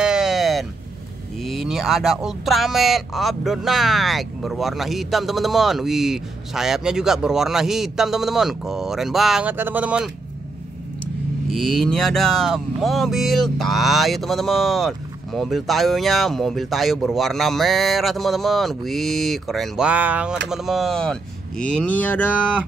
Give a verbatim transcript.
Ini ada Ultraman of the Night berwarna hitam teman-teman. Wih, sayapnya juga berwarna hitam teman-teman. Keren banget kan teman-teman. Ini ada mobil Tayo teman-teman. Mobil Tayonya mobil Tayo berwarna merah teman-teman. Wih, keren banget teman-teman. Ini ada